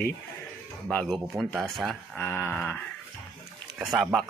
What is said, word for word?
bago pupunta sa uh, Kasabak.